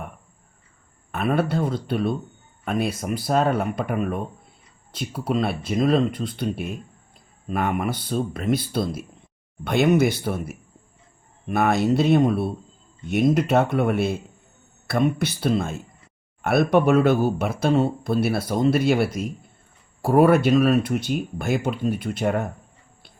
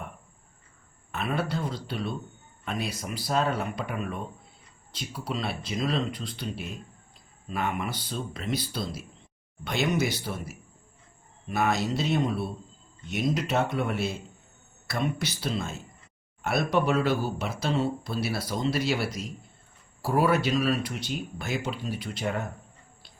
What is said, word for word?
అనర్థ వృత్తులు అనే సంసార లంపటంలో చిక్కుకున్న జనులను చూస్తుంటే నా మనస్సు భ్రమిస్తోంది, భయం వేస్తోంది. నా ఇంద్రియములు ఎండుటాకుల వలె కంపిస్తున్నాయి. అల్పబలుడగు భర్తను పొందిన సౌందర్యవతి క్రూర జనులను చూచి భయపడుతుంది చూచారా?